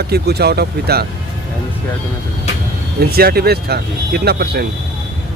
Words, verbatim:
कि कुछ out of भी था? एनसीईआरटी में एनसीईआरटी बेस्ड था। कितना परसेंट?